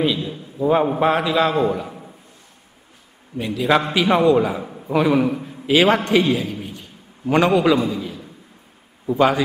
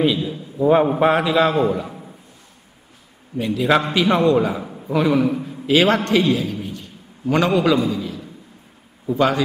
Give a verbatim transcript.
Ida, wa upathikakola. Men diraktihakola. Evat hei yani miki. Monago belum lagi. Upasi